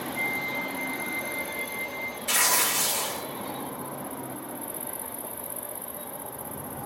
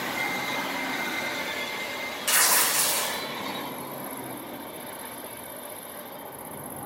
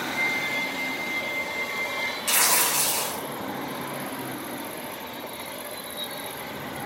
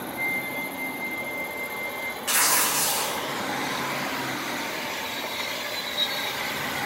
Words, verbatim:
(no speech)